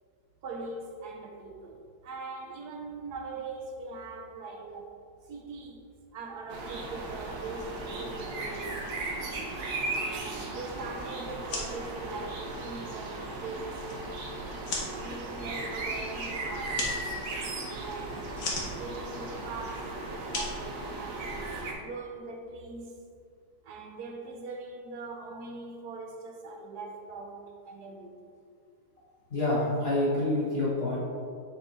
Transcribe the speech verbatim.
colleagues and the people. And even nowadays we have like uh, cities are around with uh, this technology, and they started the process by making some this nuclear power plants, and making the cars and uh, growing the trees, and they're preserving the how many forests are left out and everything. Yeah, I agree with your point.